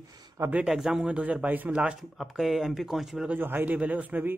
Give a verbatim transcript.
update exam हुए दो हज़ार बाईस में, लास्ट आपका एमपी कांस्टेबल का जो हाई लेवल है उसमें भी